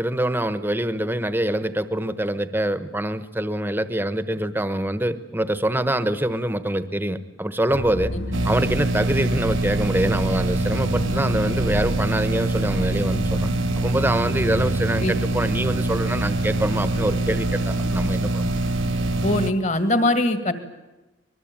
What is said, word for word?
இருந்தவொன்னே அவனுக்கு வெளிய இந்த மாரி நெறைய இழந்துட்டேன், குடும்பத்த இழந்துட்டேன், பணம், செல்வம் எல்லாத்தையும் இழந்துட்டேன்னு சொல்லிட்டு அவன் வந்து இன்னொருத்தர் சொன்னா தான் அந்த விஷயம் வந்து மத்தவங்களுக்கு தெரியும். அப்படி சொல்லும்போது, அவனுக்கு என்ன தகுதி இருக்குன்னு நம்ம கேட்க முடியாது. ஏன்னா அவன் அந்த சிரமப்பட்டு தான் அந்த வந்து யாரும் பண்ணாதீங்கன்னு சொல்லி அவன் வெளிய வந்து சொல்றான். அப்பம்போது அவன் வந்து இதெல்லாம் சரி நான் கேட்டு போனேன். நீ வந்து சொல்றேன்னா நான் கேட்கணுமா? அப்படின்னு ஒரு கேள்வி கேட்டா நம்ம என்ன பண்ணணும்? ஓ! நீங்க அந்த மாரி கட்